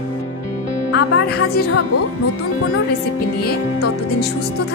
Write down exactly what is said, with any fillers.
আবার হাজির হব নতুন কোনো রেসিপি নিয়ে। ততদিন সুস্থ